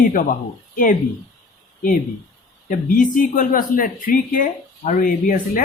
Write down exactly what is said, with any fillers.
বাহু A B A B এতিয়া B C equal to আছিলে থ্ৰী কে আৰু এ বি আছিলে